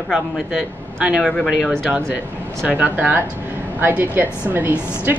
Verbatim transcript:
No problem with it. I know everybody always dogs it, so I got that. I did get some of these stickers.